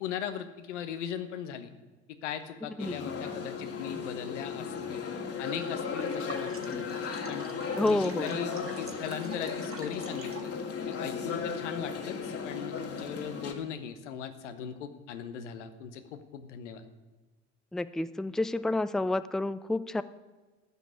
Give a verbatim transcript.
पुनरावृत्ती किंवा रिव्हिजन पण झाली, की काय चुका केल्या होत्या कदाचित मी बदलल्या असतील. अनेक असतील तशा गोष्टी नक्कीच. पण हो, तुम्ही जी हो. काही ती स्थलांतराची स्टोरी सांगितली, ती ऐकून तर छान वाटलंच, पण तुमच्याबरोबर बोलूनही संवाद साधून खूप आनंद झाला. तुमचे खूप खूप धन्यवाद. नक्कीच. तुमच्याशी पण हा संवाद करून खूप छान